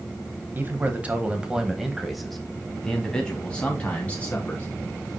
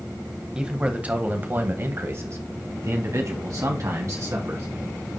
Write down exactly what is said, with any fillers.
Even where the total employment increases, the individual sometimes suffers.